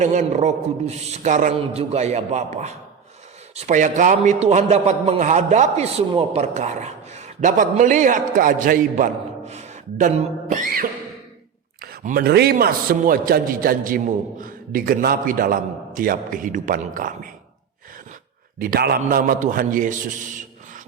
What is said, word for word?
dengan Roh Kudus sekarang juga ya Bapa. Supaya kami Tuhan dapat menghadapi semua perkara, dapat melihat keajaiban dan menerima semua janji-janji-Mu digenapi dalam tiap kehidupan kami. Di dalam nama Tuhan Yesus